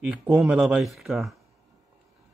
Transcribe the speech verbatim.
e como ela vai ficar.